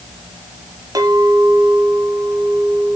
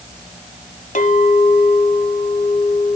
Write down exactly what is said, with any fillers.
(no speech)